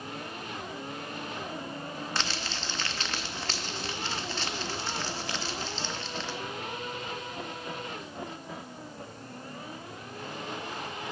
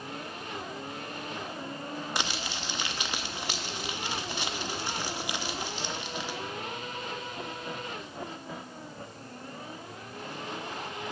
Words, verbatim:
(no speech)